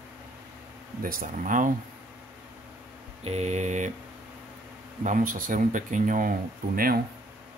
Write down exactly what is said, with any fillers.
desarmado. Eh, vamos a hacer un pequeño tuneo